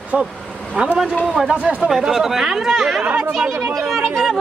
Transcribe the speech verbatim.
सब हाम्रो मान्छे उ भइदाछ यस्तो भइदाछ हाम्रो हाम्रो मान्छे